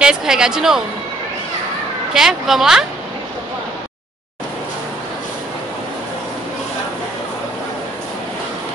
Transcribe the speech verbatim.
Quer escorregar de novo? Quer? Vamos lá?